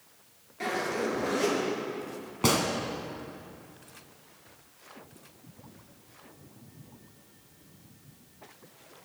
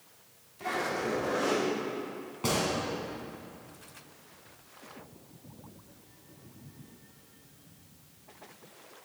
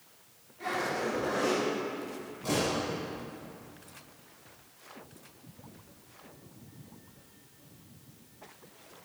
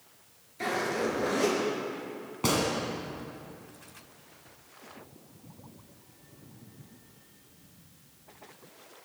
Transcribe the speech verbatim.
(no speech)